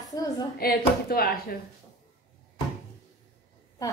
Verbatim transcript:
Suza? É, o que que tu acha? Tá.